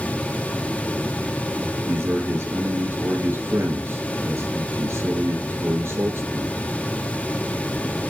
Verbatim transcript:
These are his enemies or his friends, as he conciliate or insults them.